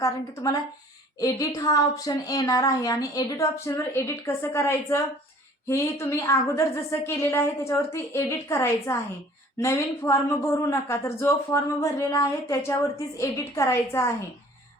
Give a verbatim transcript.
कारण की तुम्हाला एडिट हा ऑप्शन येणार आहे आणि एडिट ऑप्शनवर एडिट कसं करायचं हे तुम्ही अगोदर जसं केलेलं आहे त्याच्यावरती एडिट करायचं आहे. नवीन फॉर्म भरू नका, तर जो फॉर्म भरलेला आहे त्याच्यावरतीच एडिट करायचा आहे.